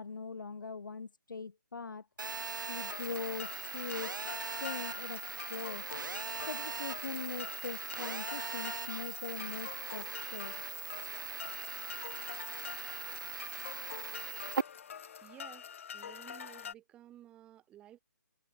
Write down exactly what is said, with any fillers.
are no longer one straight path. It grows, shapes, change, it explores. Certification makes this transition smoother and more structured. Yes, learning has become a life